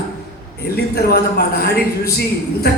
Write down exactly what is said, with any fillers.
వెళ్ళిన తర్వాత మా డాడీ చూసి ఇంత